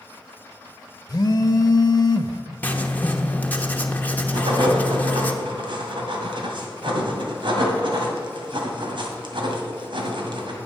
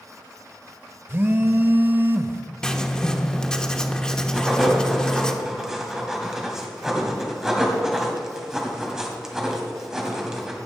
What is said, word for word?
(no speech)